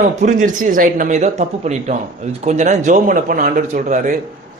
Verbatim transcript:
நம்ம புரிஞ்சிருச்சு, ரைட் நம்ம ஏதோ தப்பு பண்ணிட்டோம். கொஞ்ச நேரம் ஜெபம் பண்ண ஆண்டவர் சொல்றாரு,